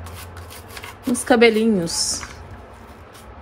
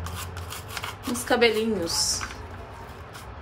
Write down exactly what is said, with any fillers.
Uns cabelinhos.